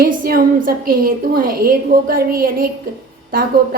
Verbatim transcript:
हम सबके हेतु हैं। हेत वो कर भी अनेकता को